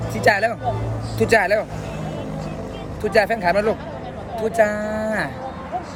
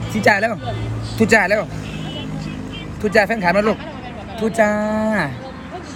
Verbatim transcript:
ทุจ่าแล้วทุจ่าแล้วทุจ่าแฟนถามมาลูกทุจ่า